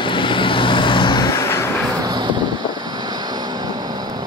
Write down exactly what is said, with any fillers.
(no speech)